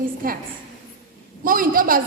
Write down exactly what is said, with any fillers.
Mau into